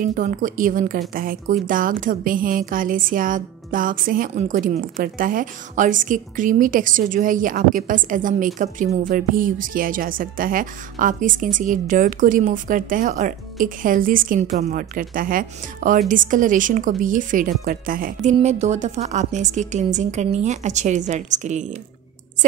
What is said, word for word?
Skin tone को even करता है। कोई दाग धब्बे हैं, काले स्याह दाग से हैं, उनको रिमूव करता है। और इसके क्रीमी टेक्सचर जो है ये आपके पास एज अ मेकअप रिमूवर भी यूज़ किया जा सकता है। आपकी स्किन से ये डर्ट को रिमूव करता है और एक हेल्दी स्किन प्रमोट करता है और डिस्कलरेशन को भी ये फेड अप करता है। दिन में दो दफ़ा आपने इसकी क्लिनजिंग करनी है अच्छे रिजल्ट्स के लिए।